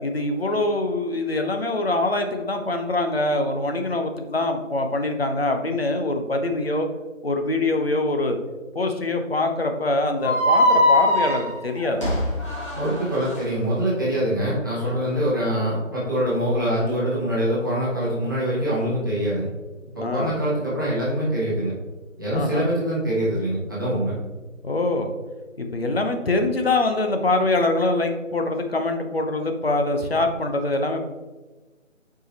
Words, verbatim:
இது இவ்வளோ இது எல்லாமே ஒரு ஆதாயத்துக்கு தான் பண்றாங்க. ஒரு வணிக நோக்கத்துக்கு தான் ப பண்ணியிருக்காங்க அப்படின்னு ஒரு பதிவையோ, ஒரு வீடியோவையோ, ஒரு போஸ்ட்டையோ பார்க்குறப்ப, அந்த பார்க்குற பார்வையாளருக்கு தெரியாது. ஒருத்தருக்கு தெரியும். முதல்ல தெரியாதுங்க. நான் சொல்றது வந்து ஒரு பத்து வருடமோ, இல்ல ஐந்து வருடத்துக்கு முன்னாடி ஏதோ கொரோனா காலத்துக்கு முன்னாடி வரைக்கும் அவங்களுக்கும் தெரியாது. இப்ப ஆ. கொரோனா காலத்துக்கு அப்புறம் எல்லாருக்குமே தெரியுதுங்க. ஏதோ சில ஆஹா. பேருக்கு தான் தெரியுது இல்லைங்க. அதான் உண்மை. ஓ! இப்ப எல்லாமே தெரிஞ்சு தான் வந்து அந்த பார்வையாளர்களும் லைக் போடுறது, கமெண்ட் போடுறது, ப அத ஷேர் பண்றது எல்லாமே